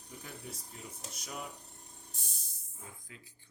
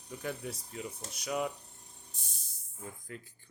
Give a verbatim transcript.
Look at this beautiful shot with fake